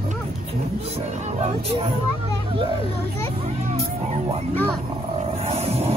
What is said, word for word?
精神往前来，往哪儿？